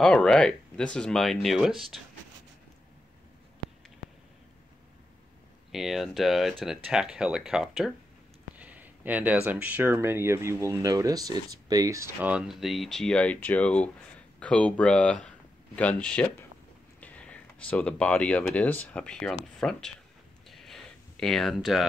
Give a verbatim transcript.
Alright, this is my newest, and uh, it's an attack helicopter, and as I'm sure many of you will notice, it's based on the G I Joe Cobra gunship. So the body of it is up here on the front, and uh,